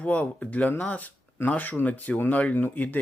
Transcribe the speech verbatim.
Для нас нашу національну ідею.